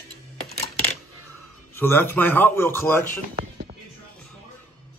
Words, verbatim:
So that's my Hot Wheel collection.